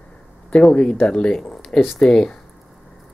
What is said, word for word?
tengo que quitarle este